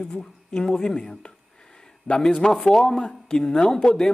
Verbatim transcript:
em movimento. Da mesma forma que não podemos